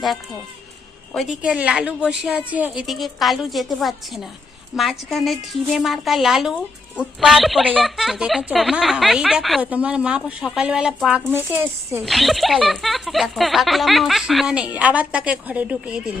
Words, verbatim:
দেখো ওইদিকে লালু বসে আছে, এদিকে কালু যেতে পারছে না, মাঝখানে ঢিমে মার্কা লালু উৎপাত করে যাচ্ছে। দেখেছো মা? এই দেখো তোমার মা সকালবেলা পাক মেখে এসছে শীতকালে, দেখো পাকলা মা সীমা নেই, আবার তাকে ঘরে ঢুকিয়ে দিল।